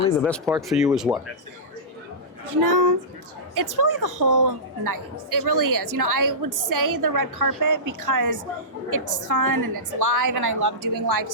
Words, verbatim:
The best part for you is what? You know, it's really the whole night. It really is. You know, I would say the red carpet because it's fun and it's live and I love doing live